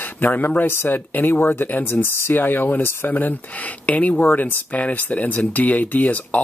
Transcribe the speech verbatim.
Now remember I said any word that ends in C I O N is feminine. Any word in Spanish that ends in D A D is